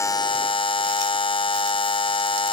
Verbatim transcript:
(no speech)